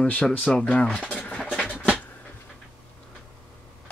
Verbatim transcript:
to shut itself down.